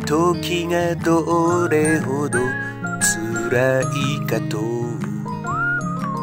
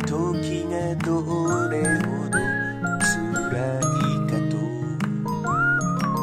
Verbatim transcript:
時がどれほど辛いかと